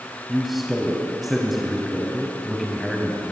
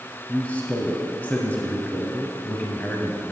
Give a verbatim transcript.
You just gotta sit in this really cold looking garden.